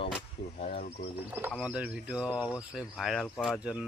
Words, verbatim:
অবশ্যই ভাইরাল করে দিন। আমাদের ভিডিও অবশ্যই ভাইরাল করার জন্য